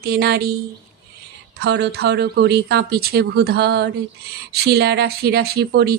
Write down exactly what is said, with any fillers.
নারী থর থর করি কাঁপিছে ভূধর শিলা রাশি রাশি পড়ি